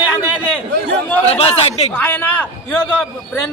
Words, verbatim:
అనేది ఆయన ఏదో